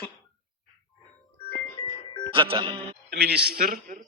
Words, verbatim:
ዘተ ሚኒስትር